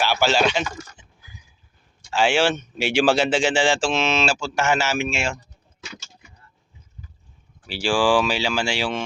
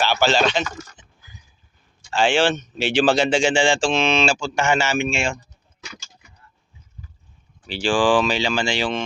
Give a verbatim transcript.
Kapalaran. Ayun, medyo maganda-ganda na itong napuntahan namin ngayon. Medyo may laman na yung